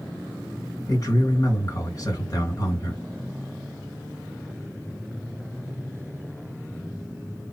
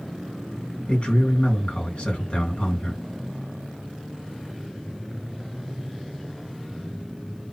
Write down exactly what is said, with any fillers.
A dreary melancholy settled down upon her.